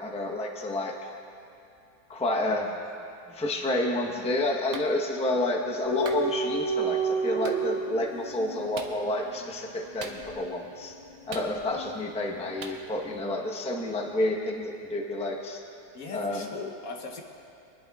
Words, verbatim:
I don't like to like quite a frustrating one to do. I, I noticed as well, like there's a lot more machines for legs. I feel like the leg muscles are a lot more like specific than other ones. I don't know if that's just me being naive, but you know, like there's so many like weird things that you can do with your legs. Yeah, um, I think